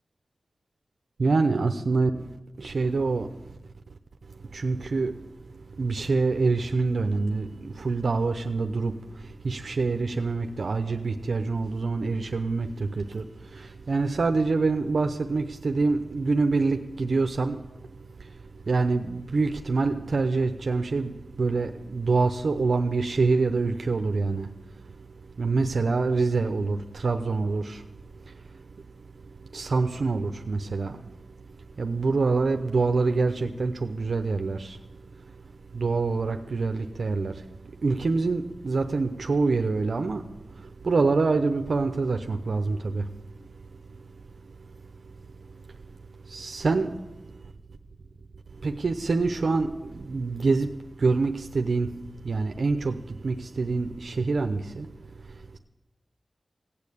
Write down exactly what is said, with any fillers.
Yani aslında şeyde o, çünkü bir şeye erişimin de önemli. Full dağ başında durup hiçbir şeye erişememek de, acil bir ihtiyacın olduğu zaman erişememek de kötü. Yani sadece benim bahsetmek istediğim, günübirlik gidiyorsam yani büyük ihtimal tercih edeceğim şey böyle doğası olan bir şehir ya da ülke olur yani. Mesela Rize olur, Trabzon olur, Samsun olur mesela. Ya buralar hep doğaları gerçekten çok güzel yerler. Doğal olarak güzellikte yerler. Ülkemizin zaten çoğu yeri öyle ama buralara ayrı bir parantez açmak lazım tabii. Sen peki, senin şu an gezip görmek istediğin, yani en çok gitmek istediğin şehir hangisi?